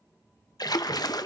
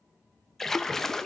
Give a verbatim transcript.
(no speech)